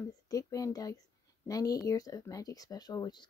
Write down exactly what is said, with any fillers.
This Dick Van Dyke's ninety-eight Years of Magic special, which is